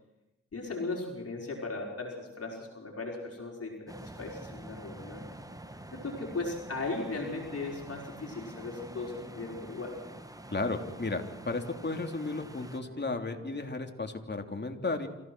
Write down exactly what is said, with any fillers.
¿Tienes alguna sugerencia para adaptar esas frases cuando hay varias personas de diferentes países en una reunión? Siento que pues ahí realmente es más difícil saber si todos comprenden igual. Claro, mira, para esto puedes resumir los puntos clave y dejar espacio para comentarios